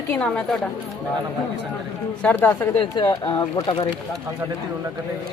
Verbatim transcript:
ਕੀ ਨਾਮ ਹੈ ਤੁਹਾਡਾ? ਮੇਰਾ ਨਾਮ ਹੈ ਸਰ। ਦੱਸ ਸਕਦੇ ਵੋਟਾਂ ਬਾਰੇ? ਸਾਡੇ ਤਿਰੂਨਗਰ